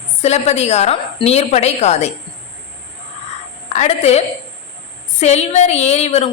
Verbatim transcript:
சிலப்பதிகாரம் நீர்ப்படை காதை. அடுத்து செல்வர் ஏறி வரும்